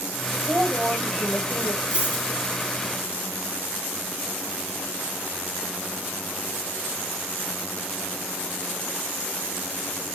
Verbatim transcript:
Forewarned if you listen to